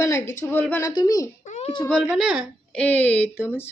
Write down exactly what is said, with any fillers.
না কিছু বলবা না তুমি কিছু বলবা না এই তুমি